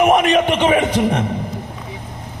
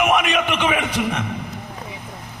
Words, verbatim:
వాని యొద్దకు వెళ్తున్నాను.